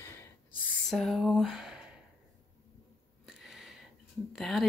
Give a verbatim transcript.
So that